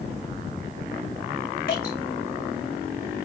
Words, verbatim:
(no speech)